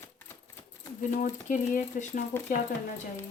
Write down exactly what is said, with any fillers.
विनोद के लिए कृष्णा को क्या करना चाहिए?